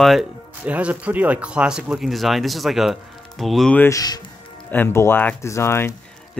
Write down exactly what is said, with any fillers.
But it has a pretty like classic looking design. This is like a bluish and black design.